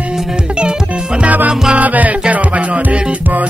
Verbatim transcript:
Whatever my bed, get over your daily for